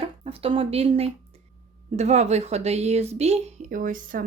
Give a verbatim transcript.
автомобільний, два виходи ю ес бі і ось сам